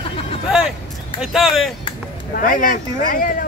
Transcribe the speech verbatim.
Ahí está, ve. Baila,